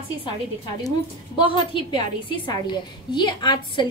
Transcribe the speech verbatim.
सी साड़ी दिखा रही हूँ, बहुत ही प्यारी सी साड़ी है ये। आज